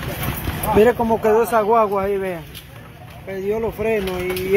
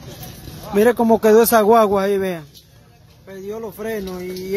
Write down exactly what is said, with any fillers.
Mire cómo quedó esa guagua ahí, vean. Perdió los frenos y